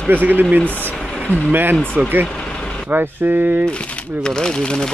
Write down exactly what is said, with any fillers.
basically means men's. Okay, price you got a reasonable.